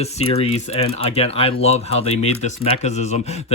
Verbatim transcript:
series, and again, I love how they made this mechanism